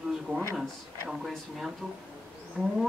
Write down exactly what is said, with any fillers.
dos Gunas é um conhecimento muito